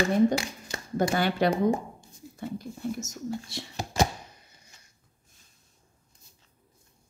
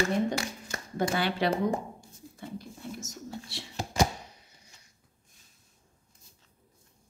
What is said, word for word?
गोविंद बताएं प्रभु। Thank you, thank you so much.